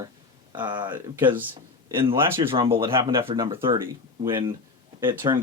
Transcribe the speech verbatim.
uh, because in last year's Rumble, it happened after number thirty, when it turned